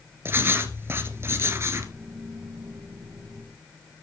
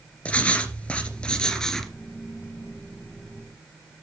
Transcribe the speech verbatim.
(no speech)